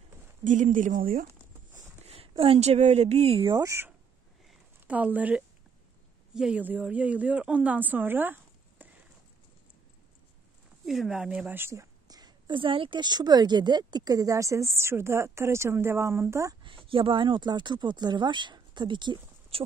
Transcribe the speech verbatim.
dilim dilim oluyor. Önce böyle büyüyor. Dalları yayılıyor, yayılıyor. Ondan sonra ürün vermeye başlıyor. Özellikle şu bölgede dikkat ederseniz şurada taraçanın devamında yabani otlar, turp otları var. Tabii ki çok